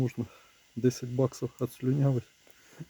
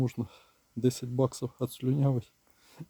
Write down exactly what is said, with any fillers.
Нужно десять баксов отслюнявить